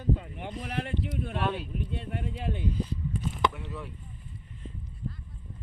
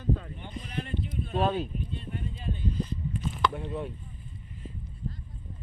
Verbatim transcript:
બોલાલે ચૂ દોરા ભૂલી જાય તારે ચાલે બસ રોઈ